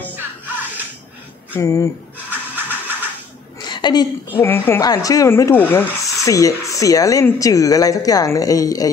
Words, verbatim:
อืมไอ้นี่ผมผมอ่านชื่อมันไม่ถูกนะเสียเสียเล่นจื่ออะไรสักอย่างเนี่ยไอ้ไอ้